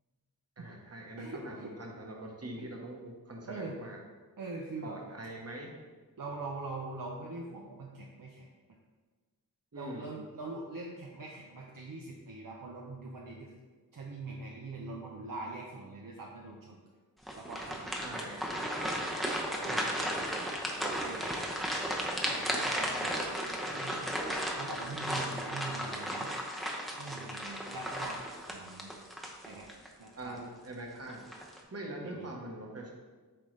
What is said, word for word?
อ่าใช่อันนั้นคำถามสำคัญสำหรับรถจีนที่เราต้องคอนเซิใช่ร์นมากเออคือแบบๆปลอดภัยไหมเราเราเราเราไม่ได้ห่วงว่ามันแข็งไม่แข็งมันเราอืมเราเราหลุดเรื่องแข็งไม่แข็งมาจะยี่สิบปีแล้วเพราะรถทุกวันนี้ชั้นยิงแพงๆนี่เป็นรถโมดูล่าแยกส่วนเลยด้วยซ้ำถ้าโดนชนแล้วปลอดภัยใช่ระดับนี้คือไม่มีปัญหาไม่มีปัญหาเราจะบอกอืมแอร์แบ็กด้านอ่าข้างแอร์แบ็กข้างไม่แล้วด้วยความมันรถไฟ